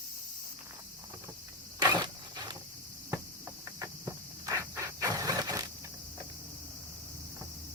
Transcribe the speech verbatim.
(no speech)